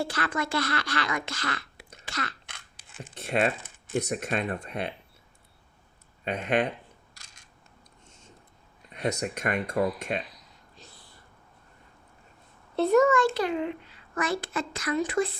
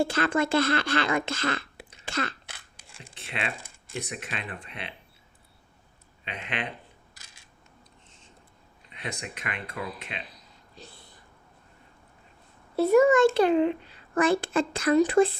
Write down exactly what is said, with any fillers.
A cap like a hat, hat like a hat. Cap. A cap is a kind of hat. A hat has a kind called cap. Is it like a like a tongue twister?